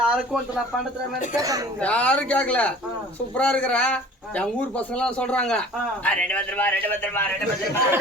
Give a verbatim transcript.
யாரும் கேட்கல, சூப்பரா இருக்கிற என் ஊர் பசங்க எல்லாம் சொல்றாங்க.